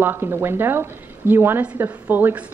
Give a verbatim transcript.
locking the window, you want to see the full extent